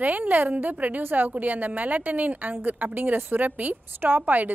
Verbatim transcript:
பிரெயின்ல இருந்து ப்ரொடியூஸ் ஆகக்கூடிய அந்த மெலட்டனின் அப்படிங்கிற சுரப்பி ஸ்டாப் ஆயிடுது.